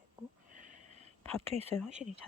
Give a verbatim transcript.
박혀있어요. 확실히 자